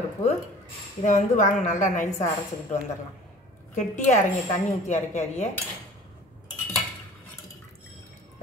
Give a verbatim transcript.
பருப்பு இதை வந்து வாங்க நல்லா நைஸாக அரைச்சிக்கிட்டு வந்துடலாம். கெட்டியாக அரைங்க, தண்ணி ஊற்றி அரைக்காதீங்க.